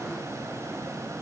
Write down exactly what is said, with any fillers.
(no speech)